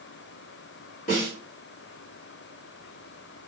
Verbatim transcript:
(no speech)